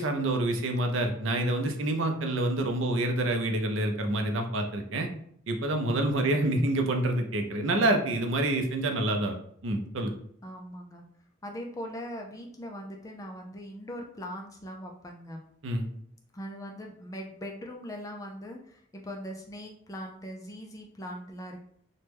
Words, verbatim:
சார்ந்த ஒரு விஷயமா தான் இருக்கு. நான் இத வந்து சினிமாக்கள்ல வந்து ரொம்ப உயர்தர வீடுகள்ல இருக்கிற மாரி தான் பார்த்திருக்கேன். இப்ப தான் முதல் முறையா நீங்க பண்றது கேட்கிறேன். நல்லா இருக்கு. இது மாரி செஞ்சா நல்லா தான் இருக்கும். ம். சொல்லுங்க. ஆமாங்க. அதேபோல வீட்ல வந்துட்டு நான் வந்து இன்டோர் பிளான்ட்ஸ்லாம் வப்பேங்க. ம். அது வந்து மெட் பெட்ரூம்லலாம் வந்து இப்போ இந்த ஸ்னேக் பிளான்ட், ஜீஸி பிளான்ட்லாம் இருக்கு.